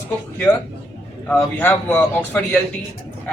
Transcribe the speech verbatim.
Cook here. Uh, we have uh, Oxford E L T